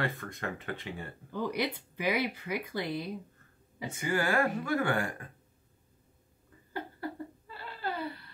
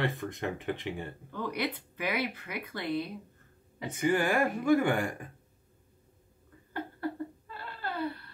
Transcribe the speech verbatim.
My first time touching it. Oh, it's very prickly. That's you see that? Look at that.